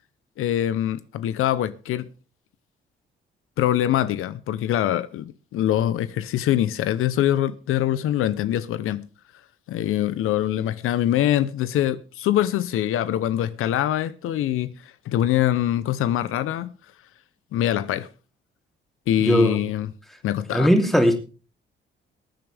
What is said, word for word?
eh, aplicada a cualquier problemática, porque claro, los ejercicios iniciales de sólido de revolución los entendía súper bien. Eh, lo, lo imaginaba en mi mente, decía, súper sencillo, ya, pero cuando escalaba esto y te ponían cosas más raras, me iba a las pailas. Y Yo, me a costaba mí, harto. ¿sabéis?